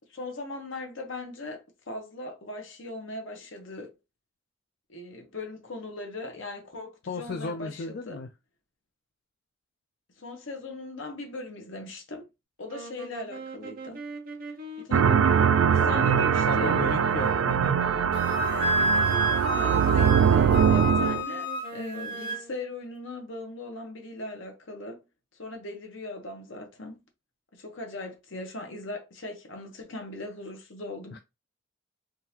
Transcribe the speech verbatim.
Son zamanlarda bence fazla vahşi olmaya başladı e, bölüm konuları, yani Son korkutucu olmaya sezonunu izledin başladı. mi? Son sezonundan bir bölüm izlemiştim. O da şeyle alakalıydı. Bir tane Hindistan'da demişler ya. Abonelik ya. Bir tane e, bilgisayar oyununa bağımlı olan biriyle alakalı. Sonra deliriyor adam zaten. Çok acayipti ya. Şu an izler şey anlatırken bile huzursuz oldum.